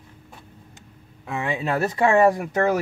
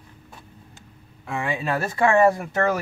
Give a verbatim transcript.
Alright, now this car hasn't thoroughly